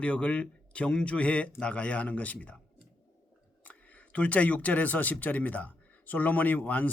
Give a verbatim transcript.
력을 경주해 나가야 하는 것입니다. 둘째 육 절에서 십 절입니다. 솔로몬이 완성